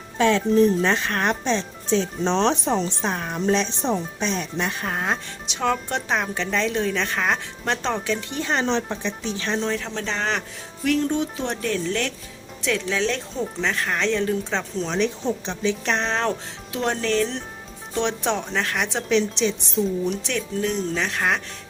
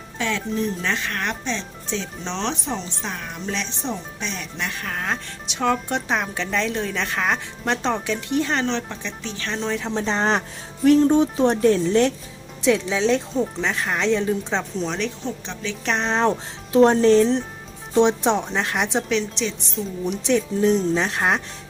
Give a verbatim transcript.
แปดหนึ่งนะคะแปดเจ็ดเนาะสองสามและสองแปดนะคะชอบก็ตามกันได้เลยนะคะมาต่อกันที่ฮานอยปกติฮานอยธรรมดาวิ่งรูดตัวเด่นเลขเจ็ดและเลขหกนะคะอย่าลืมกลับหัวเลขหกกับเลขเก้าตัวเน้นตัวเจาะนะคะจะเป็นเจ็ดศูนย์ เจ็ดหนึ่งนะคะ